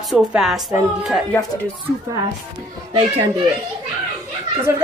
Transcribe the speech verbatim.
so fast, and you, can, you have to do it so fast that you can't do it. Because of that,